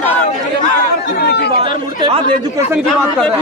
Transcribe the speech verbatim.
आप एजुकेशन की बात कर रहे हैं।